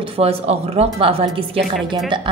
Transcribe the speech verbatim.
foiz og'irroq va avvalgisiga qaraganda